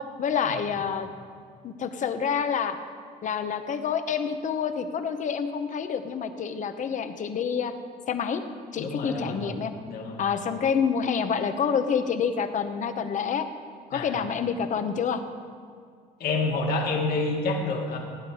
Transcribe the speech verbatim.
Với lại ờ, thực sự ra là là là cái gói em đi tour thì có đôi khi em không thấy được, nhưng mà chị là cái dạng chị đi ờ, xe máy, chị Đúng thích rồi, đi trải nghiệm em. đúng. À, xong cái mùa hè vậy là có đôi khi chị đi cả tuần hai tuần lễ. Có khi nào mà em đi cả tuần chưa? Em hồi đó em đi chắc được